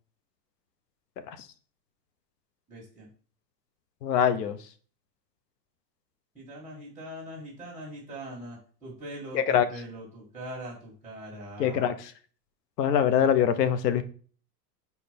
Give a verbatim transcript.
Tras. Bestia. Rayos. Gitana, gitana, gitana, gitana. Tu pelo, Qué tu cracks. pelo, tu cara, tu Qué cara. cracks. ¿Cuál es la verdad de la biografía de José Luis